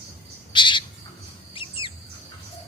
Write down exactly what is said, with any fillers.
(no speech)